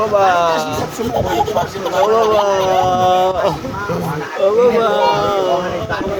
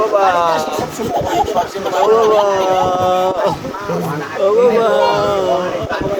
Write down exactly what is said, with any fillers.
Baba. Baba. Baba.